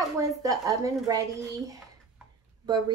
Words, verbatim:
That was the oven ready burrito.